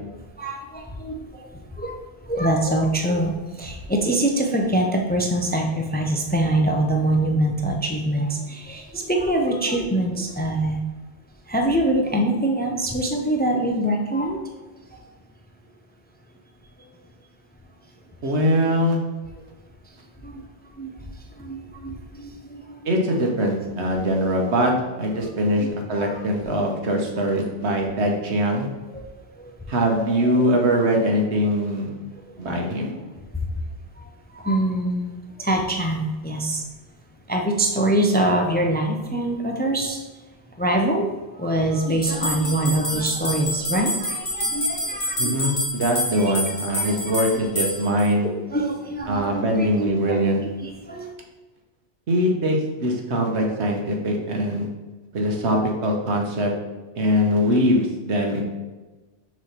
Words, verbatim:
That's so true. It's easy to forget the personal sacrifices behind all the monumental achievements. Speaking of achievements, uh, have you read anything else recently that you'd recommend? It's a different uh, genre, but I just finished a collection of short stories by Ted Chiang. Have you ever read anything by him? Mm, Ted Chan, yes. I read stories of your life and others. Rival was based on one of his stories, right? Mm-hmm. That's the one. Uh, his work is just mind uh, bendingly brilliant. He takes this complex scientific and philosophical concept and weaves them